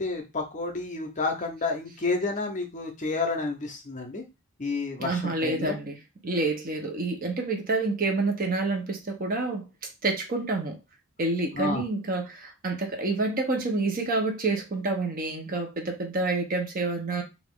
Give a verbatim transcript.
పకోడీ ఇవి కాకుండా ఇంకేదైనా మీకు చేయాలని అనిపిస్తుందండి ఈ వర్షం అహా! టైంలో? లేదండి. లేదు, లేదు. ఈ అంటే మిగతావి ఇంకేమన్నా తినాలనిపిస్తే కూడా తెచ్చుకుంటాము ఎళ్లి. ఆ! కానీ ఇంకా అంతగా ఇవంటే కొంచెం ఈజీ కాబట్టి చేసుకుంటామండి. ఇంకా పెద్ద పెద్ద ఐటెమ్స్ ఏమన్నా